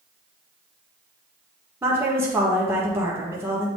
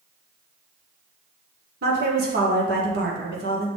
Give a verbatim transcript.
Madre was followed by the barber with all the